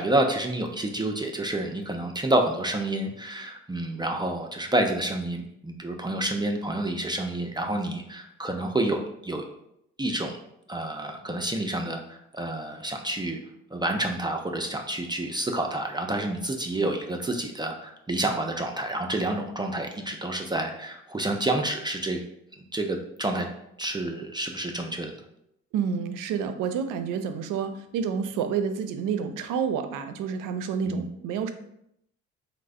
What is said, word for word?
觉到其实你有一些纠结，就是你可能听到很多声音，嗯，然后就是外界的声音，比如朋友身边朋友的一些声音，然后你可能会有有一种呃，可能心理上的呃想去完成它，或者想去去思考它，然后但是你自己也有一个自己的理想化的状态，然后这两种状态一直都是在互相僵持，是这这个状态是是不是正确的呢？嗯，是的，我就感觉怎么说，那种所谓的自己的那种超我吧，就是他们说那种嗯没有